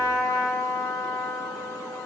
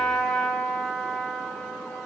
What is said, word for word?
(no speech)